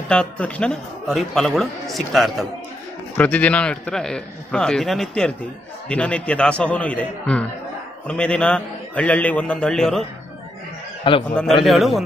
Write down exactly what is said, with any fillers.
ಆದ ತಕ್ಷಣ ಅವ್ರಿಗೆ ಫಲಗಳು ಸಿಗ್ತಾ ಇರ್ತವೆ. ಪ್ರತಿದಿನ ಇರ್ತಾರೆ? ದಿನನಿತ್ಯ ಇರ್ತೀವಿ. ದಿನನಿತ್ಯ ದಾಸೋಹನೂ ಇದೆ. ಹುಣ್ಣಿಮೆ ದಿನ ಹಳ್ಳಿ ಹಳ್ಳಿ ಒಂದೊಂದು ಹಳ್ಳಿಯವರು ಒಂದೊಂದು ಹಳ್ಳಿಗಳು